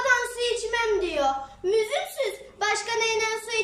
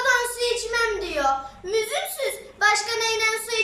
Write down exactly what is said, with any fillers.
su içmem diyor. Müzüksüz başka neyden su